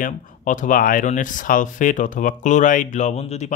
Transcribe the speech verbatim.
অথবা আয়রনের সালফেট অথবা ক্লোরাইড লবণ যদি